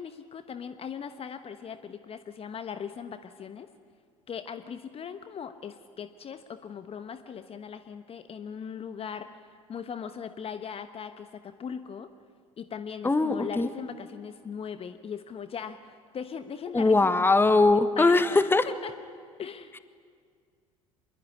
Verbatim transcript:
En México también hay una saga parecida de películas que se llama La risa en vacaciones, que al principio eran como sketches o como bromas que le hacían a la gente en un lugar muy famoso de playa acá, que es Acapulco, y también es oh, como okay. La risa en vacaciones nueve, y es como ya, dejen, dejen la risa. ¡Wow!